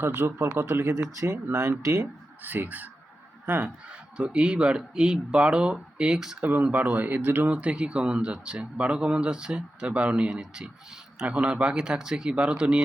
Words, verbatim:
যোগফল কত লিখে দিচ্ছি নাইনটি সিক্স। হ্যাঁ, তো এইবার এই বারো এক্স এবং বারো ওয়াই এই দুটোর মধ্যে কি কমন যাচ্ছে, বারো কমন যাচ্ছে, তাই বারো নিয়ে নিচ্ছি। এখন আর বাকি থাকছে কি, বারো তো নিয়ে